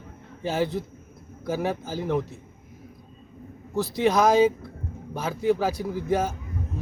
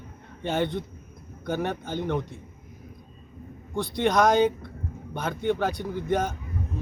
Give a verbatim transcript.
ही आयोजित करण्यात आली नव्हती. कुस्ती हा एक भारतीय प्राचीन विद्या